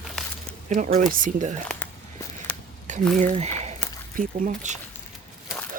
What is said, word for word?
They don't really seem to come near people much.